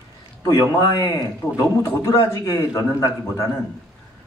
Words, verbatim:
또 영화에 또 너무 도드라지게 넣는다기보다는